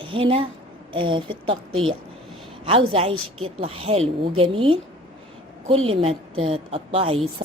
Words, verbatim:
هنا في التقطيع. عاوزة عيشك يطلع حلو وجميل، كل ما تقطعي